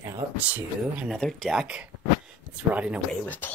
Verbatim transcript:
out to another deck that's rotting away with